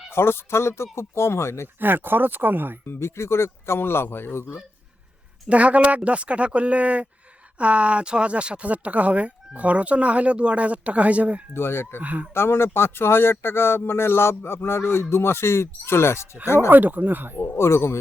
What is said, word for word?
খরচ তাহলে তো খুব কম হয় না? হ্যাঁ, খরচ কম হয়। বিক্রি করে কেমন লাভ হয় ওইগুলো? দেখা গেল এক দশ কাঠা করলে ছ হাজার সাত হাজার টাকা হবে, খরচও না হলে দু আড়াই হাজার টাকা হয়ে যাবে। দু হাজার টাকা, তার মানে পাঁচ ছ হাজার টাকা মানে লাভ আপনার ওই দু মাসেই চলে আসছে। ওই রকমই হয়, ওই রকমই।